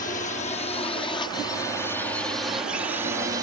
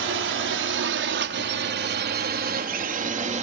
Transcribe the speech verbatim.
(no speech)